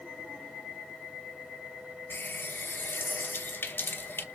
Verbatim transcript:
(no speech)